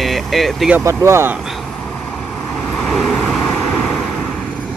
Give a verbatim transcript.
E tiga empat dua.